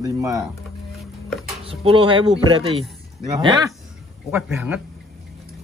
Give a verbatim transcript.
lima. sepuluh ribu berarti. lima belas. Ya? Oke banget.